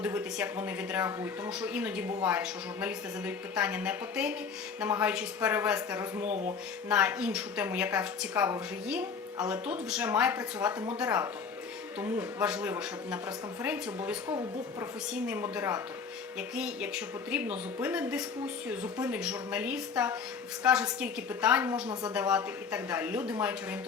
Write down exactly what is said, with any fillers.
Дивитися, як вони відреагують, тому що іноді буває, що журналісти задають питання не по темі, намагаючись перевести розмову на іншу тему, яка цікава вже їм, але тут вже має працювати модератор. Тому важливо, щоб на прес-конференції обов'язково був професійний модератор, який, якщо потрібно, зупинить дискусію, зупинить журналіста, скаже, скільки питань можна задавати і так далі. Люди мають орієнтуватися.